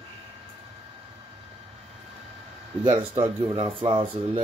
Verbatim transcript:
We got to start giving our flowers to the left.